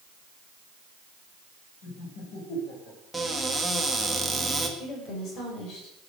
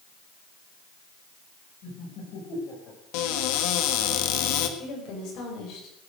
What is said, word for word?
You'd have been astonished.